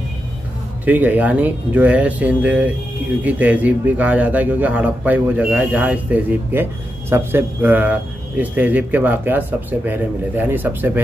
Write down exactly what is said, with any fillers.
ठीक है। यानी जो है सिंध की तहजीब भी कहा जाता है, क्योंकि हड़प्पा ही वो जगह है जहाँ इस तहजीब के सबसे इस तहजीब के वाक़यात सबसे पहले मिले थे, यानी सबसे पहले